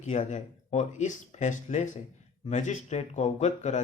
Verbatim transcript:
किया जाए और इस फैसले से मजिस्ट्रेट को अवगत करा